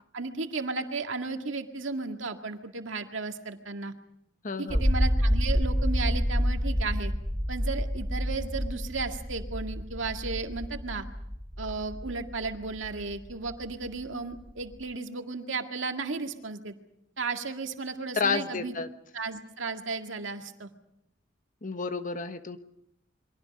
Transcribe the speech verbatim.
आणि ठीक आहे मला ते अनोळखी व्यक्ती जो म्हणतो आपण कुठे बाहेर प्रवास करताना. हं, ठीक आहे, हं. ते मला चांगले लोकं मिळाली त्यामुळे ठीक आहे. पण जर इतर वेळेस जर दुसरे असते कोणी किंवा असे म्हणतात ना अ, उलट-पालट बोलणारे किंवा कधी-कधी अ, एक लेडीज बघून ते आपल्याला नाही रिस्पॉन्स देत. तर अशा वेळेस मला थोडंसं नाही त्रास का भीती देतात. त्रास त्रासदायक झालं असतं. बरोबर आहे तुम